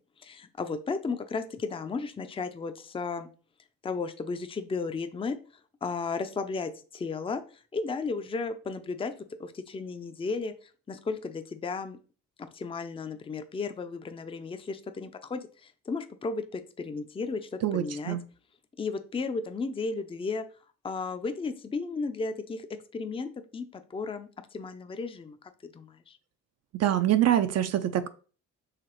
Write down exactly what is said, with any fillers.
А вот поэтому как раз-таки, да, можешь начать вот с того, чтобы изучить биоритмы, а, расслаблять тело и далее уже понаблюдать вот в течение недели, насколько для тебя оптимально, например, первое выбранное время. Если что-то не подходит, ты можешь попробовать поэкспериментировать, что-то поменять. Точно. И вот первую там неделю-две а, выделить себе именно для таких экспериментов и подбора оптимального режима. Как ты думаешь? Да, мне нравится, что ты так